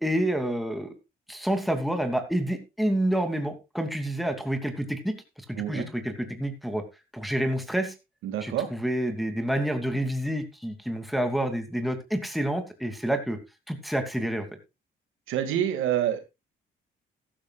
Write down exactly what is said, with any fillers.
Et heu, sans le savoir, elle m'a aidé énormément, comme tu disais, à trouver quelques techniques, parce que du coup, j'ai Ouais, trouvé quelques techniques pour, heu, pour gérer mon stress. J'ai d'accord. trouvé des des manières de réviser qui qui m'ont fait avoir des des notes excellentes et c'est là que tout s'est accéléré, en fait. Tu as dit, heu